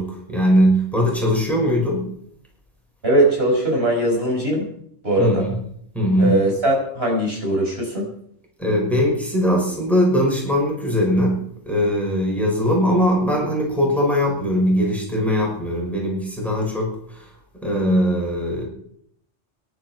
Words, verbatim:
Yani bu arada çalışıyor muydun? Evet, çalışıyorum. Ben yazılımcıyım bu Hı arada. hı. Hı. Ee, sen hangi işle uğraşıyorsun? Ee, benimkisi de aslında danışmanlık üzerine e, yazılım ama ben hani kodlama yapmıyorum, bir geliştirme yapmıyorum. Benimkisi daha çok e,